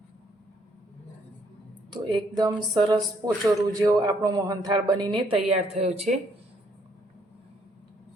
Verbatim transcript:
તો એકદમ સરસ પોચો રૂ જેવો આપણો મોહનથાળ બનીને તૈયાર થયો છે।